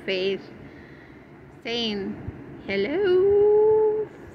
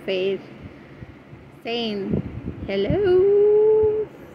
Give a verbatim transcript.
face saying hello.